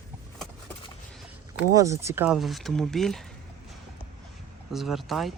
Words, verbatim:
Кого зацікавив автомобіль, звертайтесь.